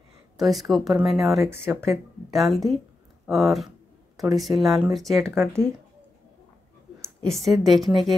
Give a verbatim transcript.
तो इसके ऊपर मैंने और एक सफ़ेद डाल दी और थोड़ी सी लाल मिर्च ऐड कर दी। इससे देखने के